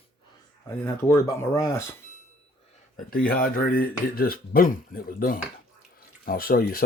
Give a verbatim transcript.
I didn't have to worry about my rice. That dehydrated, it just boom, and it was done. I'll show you something.